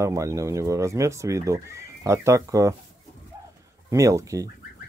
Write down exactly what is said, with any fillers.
Нормальный у него размер с виду. А так мелкий.